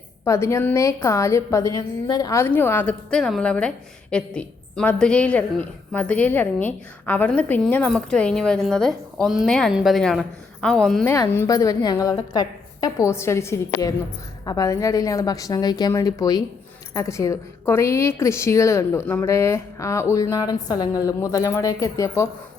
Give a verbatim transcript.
പതിനൊന്നേ കാല് പതിനൊന്നര അതിന് അകത്ത് നമ്മളവിടെ എത്തി. മധുരയിലിറങ്ങി മധുരയിലിറങ്ങി അവിടെ നിന്ന് പിന്നെ നമുക്ക് ട്രെയിൻ വരുന്നത് ഒന്ന് അൻപതിനാണ്. ആ ഒന്ന് അൻപത് വരെ ഞങ്ങളവിടെ കട്ട പോസ്റ്റ് അടിച്ചിരിക്കുകയായിരുന്നു. അപ്പോൾ അതിൻ്റെ ഇടയിൽ ഞങ്ങൾ ഭക്ഷണം കഴിക്കാൻ വേണ്ടി പോയി, ഒക്കെ ചെയ്തു. കുറേ കൃഷികൾ കണ്ടു നമ്മുടെ ആ ഉൾനാടൻ സ്ഥലങ്ങളിൽ. മുതലമടയൊക്കെ എത്തിയപ്പോൾ